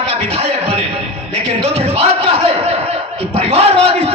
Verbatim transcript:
का विधायक बने, लेकिन दुख इस बात का है कि परिवारवाद